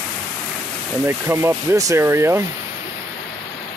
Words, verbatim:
and they come up this area.